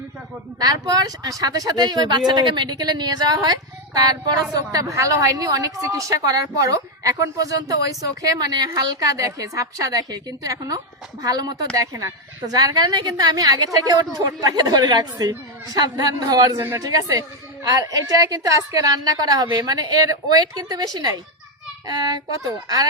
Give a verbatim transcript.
তারপর সাথে সাথে ওই বাচ্চাটাকে মেডিকেলে নিয়ে যাওয়া হয়। তারপরও চোখটা ভালো হয়নি, অনেক চিকিৎসা করার পরও এখন পর্যন্ত ওই চোখে মানে হালকা দেখে, ঝাপসা দেখে, কিন্তু এখনো ভালো মতো দেখে না। তো যার কারণে কিন্তু আমি আগে থেকে ওর ঠোঁটটাকে ধরে রাখছি সাবধান হওয়ার জন্য, ঠিক আছে। আর এটা কিন্তু আজকে রান্না করা হবে, মানে এর ওয়েট কিন্তু বেশি নাই, কত আর